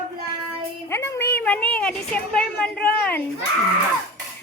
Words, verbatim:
Anong May maning? December man ron.